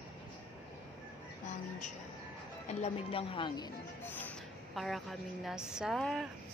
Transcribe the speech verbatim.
Hangin siya. Ang lamig ng hangin. Para kaming nasa